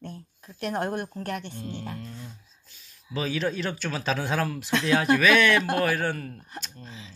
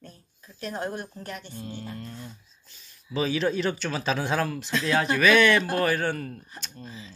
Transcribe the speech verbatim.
네, 그럴 때는 얼굴을 공개하겠습니다. 음, 뭐 일억, 일억 주면 다른 사람 섭외하지 왜 뭐 이런 음.